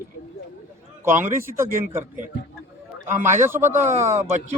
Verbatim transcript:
काँग्रेस इथं गेन करते. माझ्यासोबत बच्चू